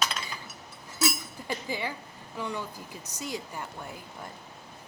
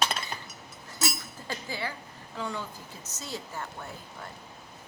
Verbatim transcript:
Put that there. I don't know if you could see it that way, but